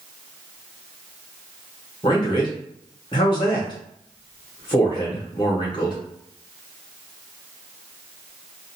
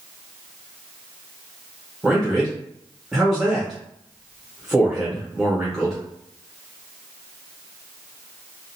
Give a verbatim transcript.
Render it? How's that? Forehead more wrinkled.